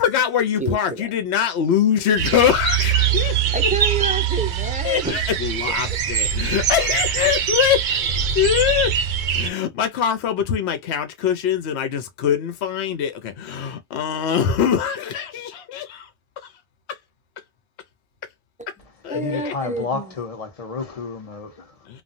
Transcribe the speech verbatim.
forgot where you parked. You did not lose your car. I tell you nothing, man. Lost it. My car fell between my couch cushions, and I just couldn't find it. Okay. Um... I blocked to it like the Roku remote.